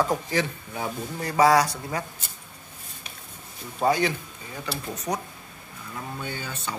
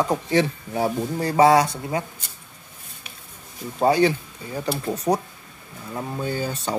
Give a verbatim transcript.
Cọc yên là bốn mươi ba xăng ti mét. Từ khóa yên cái tầm cổ phốt là năm mươi sáu